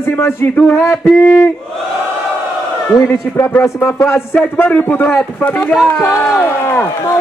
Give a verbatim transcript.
Cima do rap. O init pra próxima fase, certo? Barulho pro do rap, família!